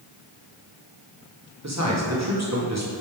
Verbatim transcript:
Besides, the troops don't dis